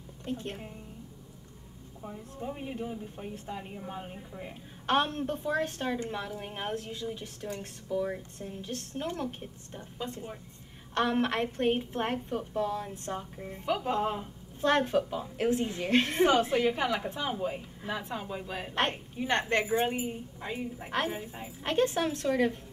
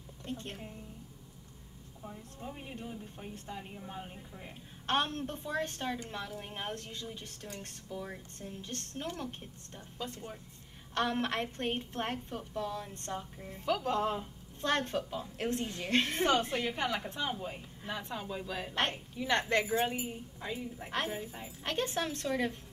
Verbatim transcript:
Thank okay. you. Of course. What were you doing before you started your modeling career? Um, before I started modeling, I was usually just doing sports and just normal kid stuff. What sports? Um, I played flag football and soccer. Football? Flag football. It was easier. so, so you're kind of like a tomboy. Not tomboy, but like I, you're not that girly. Are you like a I, girly type? I guess I'm sort of